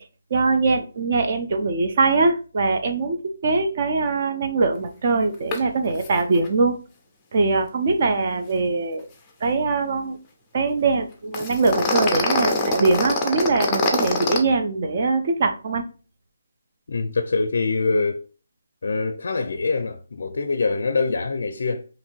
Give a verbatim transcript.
Do nhà, nhà em chuẩn bị xây á, và em muốn thiết kế cái à, năng lượng mặt trời để mà có thể tạo điện luôn. Thì à, không biết là về cái à, cái đèn năng lượng mặt trời để mà tạo điện á, không biết là mình có thể dễ dàng để thiết lập không anh? Ừm, thực sự thì, ờ, ờ, khá là dễ em ạ. Mọi thứ bây giờ nó đơn giản hơn ngày xưa.